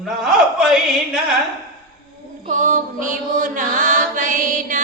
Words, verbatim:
నా పైన నీవు నా పైన